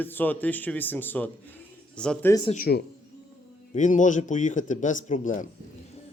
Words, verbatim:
п'ятсот, тисяча вісімсот. За тисячу він може поїхати без проблем.